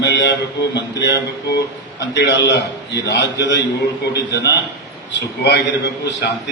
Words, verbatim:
M L A ಆಗಬೇಕು, ಮಂತ್ರಿ ಆಗಬೇಕು ಅಂತೇಳಿ ಅಲ್ಲ. ಈ ರಾಜ್ಯದ ಏಳು ಕೋಟಿ ಜನ ಸುಖವಾಗಿರಬೇಕು, ಶಾಂತಿ